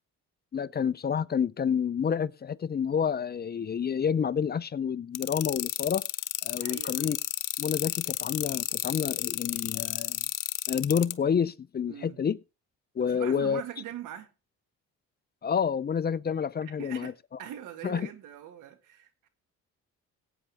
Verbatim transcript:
لا كان بصراحة كان كان مرعب في حتة إن هو ي ي يجمع بين الأكشن والدراما والإثارة، آآ أيوه. وكمان منى زكي كانت عاملة كانت عاملة يعني آآ دور كويس في الحتة إمم. دي، و وخُد بالك إن و منى زكي دايمًا معاه. آه، ومنى زكي بتعمل أفلام حلوة معاه بصراحة. أيوه غريبة جدًا هو